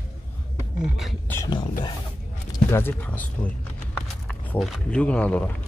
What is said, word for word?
Śmiały. Gadzie prostuj. خب لیگ نداره